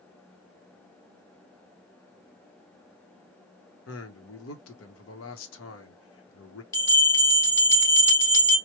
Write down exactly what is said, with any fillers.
turned, and we looked at them for the last time in a